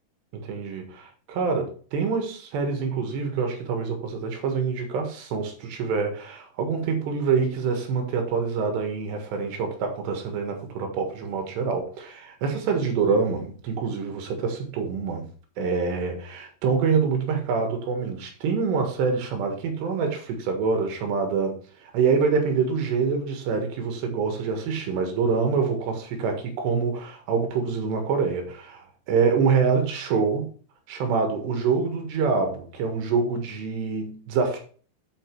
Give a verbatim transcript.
Entendi. Cara, tem umas séries, inclusive, que eu acho que talvez eu possa até te fazer uma indicação, se tu tiver algum tempo livre aí e quiser se manter atualizado aí em referente ao que está acontecendo aí na cultura pop de um modo geral. Essa série de Dorama, que inclusive você até citou uma, estão ganhando muito mercado atualmente. Tem uma série chamada, que entrou na Netflix agora, chamada. Aí, aí vai depender do gênero de série que você gosta de assistir, mas Dorama eu vou classificar aqui como algo produzido na Coreia. É um reality show chamado O Jogo do Diabo, que é um jogo de desafio.